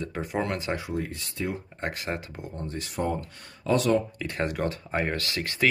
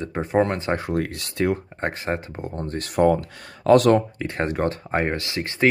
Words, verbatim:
The performance actually is still acceptable on this phone. Also, it has got i O S sixteen.